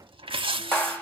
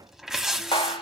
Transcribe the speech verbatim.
(no speech)